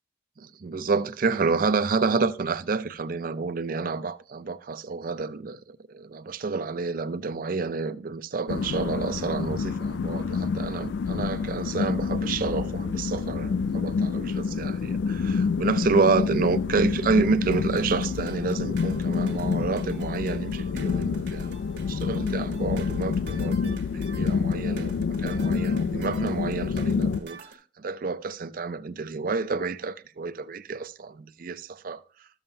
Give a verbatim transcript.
بالضبط، كتير حلو. هذا هذا هدف من أهدافي، خلّينا نقول إني أنا عم باب عم بابحث، أو هذا ال اللي عم باشتغل عليه لمدة معيّنة بالمستقبل إن شاء الله، لأسأل عن وظيفة عن بُعد، لحتى أنا أنا كإنسان باحب الشغف وباحب السفر، باحب أطلع على وجهات سياحية. بنفس الوقت إنه ك أي مثلي مثل أي شخص تاني لازم يكون كمان معه راتب معيّن يمشي فيه وين ما كان. تشتغل أنت عن بُعد وما بتكون مربوط ببيئة معيّنة وبمكان معيّن وبمبنى معيّن، خلّينا نقول، هداك الوقت بتحسن تعمل أنت الهواية تبعيتك. الهواية تبعيتي أصلًا اللي هي السفر،